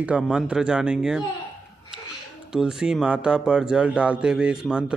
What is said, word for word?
का मंत्र जानेंगे। तुलसी माता पर जल डालते हुए इस मंत्र